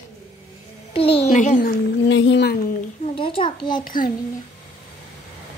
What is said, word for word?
Please नहीं मानूंगी, नहीं मानूंगी। मुझे चॉकलेट खानी है।